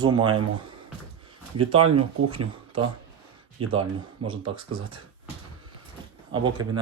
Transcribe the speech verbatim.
Маємо вітальню, кухню та їдальню, можна так сказати. Або кабінет.